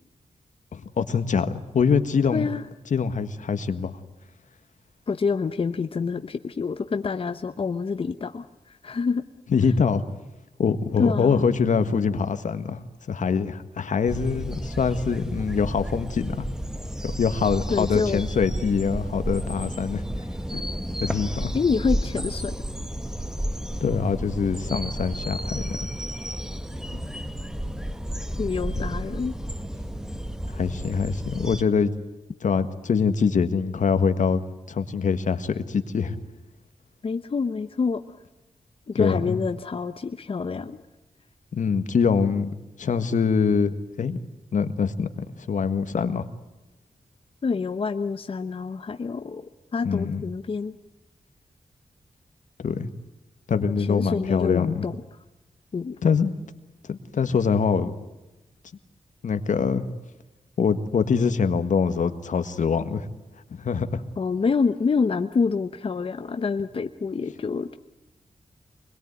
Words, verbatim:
哦，真假的？我以为基隆对啊，基隆还还行吧。我觉得很偏僻，真的很偏僻。我都跟大家说，哦，我们是离岛。离岛，我我对啊，偶尔会去那附近爬山啊，是还还是算是嗯有好风景啊，有有好好对，的潜只有，水地，也有好的爬山的的地方。诶，你会潜水？对啊，就是上山下海这样，旅游达人？还行还行。我觉得对啊，最近的季节已经快要回到重新可以下水的季节。没错，没错。我觉得对啊，海边真的超级漂亮。嗯，基隆像是诶，那那是哪里？是外木山吗？对，有外木山，然后还有八斗子那嗯，边对，那边的都蛮潜水应该就漂亮的。溶洞了。嗯，但是，但但说实在话，我那个我我第一次潜龙洞的时候超失望的。哦，没有没有南部那么漂亮啊，但是北部也就